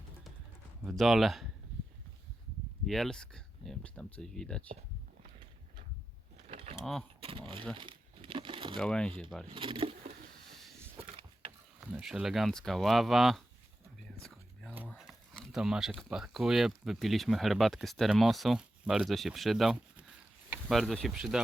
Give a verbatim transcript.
w dole Bielsk. Nie wiem, czy tam coś widać. O, może gałęzie bardziej. Już elegancka ława. Bielsko i biała. Tomaszek pakuje. Wypiliśmy herbatkę z termosu. Bardzo się przydał. Bardzo się przydał.